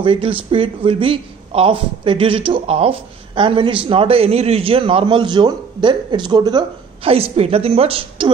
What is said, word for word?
vehicle speed will be off, reduce it to off, and when it's not any region, normal zone, then it's go to the high speed, nothing but twelve.